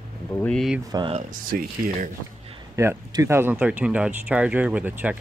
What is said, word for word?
I believe, uh, let's see here. Yeah, two thousand thirteen Dodge Charger with a check